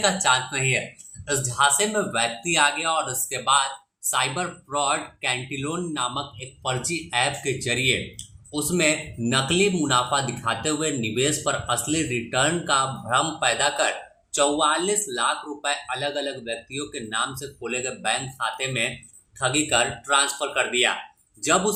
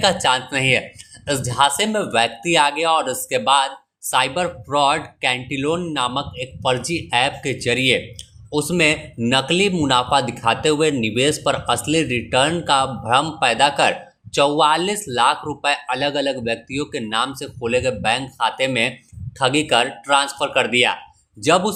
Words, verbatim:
का चांस नहीं है। इस झांसे में व्यक्ति आ गया और इसके बाद साइबर फ्रॉड कैंटिलोन नामक एक फर्जी ऐप के जरिए उसमें नकली मुनाफा दिखाते हुए निवेश पर असली रिटर्न का भ्रम पैदा कर चौवालीस लाख रुपए अलग अलग व्यक्तियों के नाम से खोले गए बैंक खाते में ठगी कर ट्रांसफर कर दिया। जब